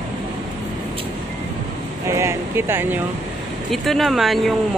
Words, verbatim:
Ayan, kita nyo. Ito naman yung